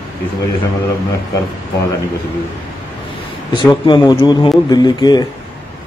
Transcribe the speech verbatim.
इस वजह से मतलब मैं कर पहुंचा नहीं कुछ भी। इस वक्त मैं मौजूद हूँ दिल्ली के